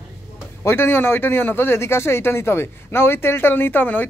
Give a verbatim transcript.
ওইটা নিও না, ওইটা নিও না, তো এদিকে আসো, এইটা নিতে হবে না, ওই তেলটা নিতে হবে না, ওই